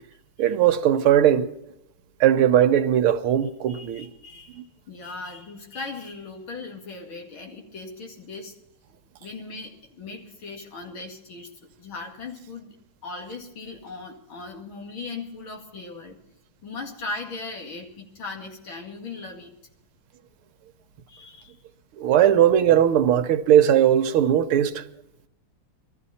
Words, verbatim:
It was comforting and reminded me the home cooked meal. Yeah, Duska is a local favorite and it tastes best when ma- made fresh on the streets. Jharkhand's food always feel on, on homely and full of flavor. You must try their uh, pita next time. You will love it. While roaming around the marketplace, I also noticed